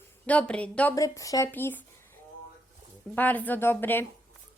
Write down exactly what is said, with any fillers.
Dobry, dobry przepis. Bardzo dobry.